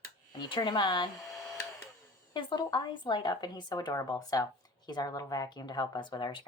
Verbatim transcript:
When you turn him on, his little eyes light up and he's so adorable. So he's our little vacuum to help us with our